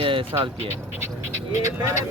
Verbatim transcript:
साल की है ये।